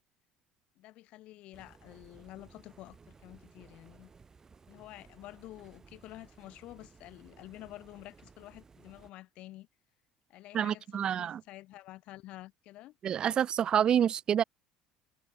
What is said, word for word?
ده بيخلي لا العلاقات تقوى اكتر كمان كتير يعني. اللي هو برضو اوكي كل واحد في مشروع، بس قل- قلبنا برضو مركز كل واحد دماغه مع التاني. الاقي فاهمك. حاجة تصادف ناس انا تساعدها ابعتها لها كده. للاسف صحابي مش كده.